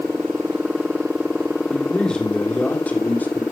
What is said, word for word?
He reasoned that he ought to reach the